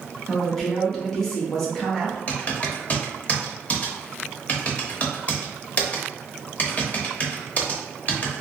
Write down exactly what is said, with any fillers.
However, zero to the D C wasn't come out.